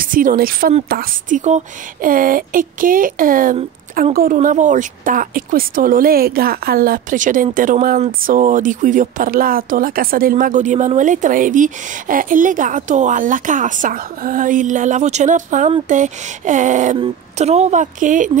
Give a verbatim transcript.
nel fantastico eh, e che eh, ancora una volta, e questo lo lega al precedente romanzo di cui vi ho parlato, La casa del mago di Emanuele Trevi, eh, è legato alla casa. Eh, il, la voce narrante eh, trova che